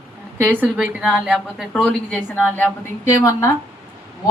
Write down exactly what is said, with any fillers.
కేసులు పెట్టినా లేకపోతే ట్రోలింగ్ చేసినా లేకపోతే ఇంకేమన్నా